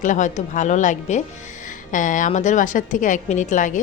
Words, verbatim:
হয়তো ভালো লাগবে। আমাদের বাসার থেকে এক মিনিট লাগে।